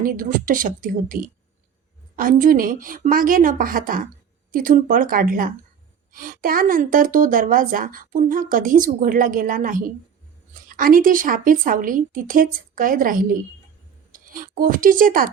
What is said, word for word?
आणि दृष्ट शक्ती होती. अंजूने मागे न पाहता तिथून पळ काढला. त्यानंतर तो दरवाजा पुन्हा कधीच उघडला गेला नाही आणि ती शापित सावली तिथेच कैद राहिली. गोष्टीचे तात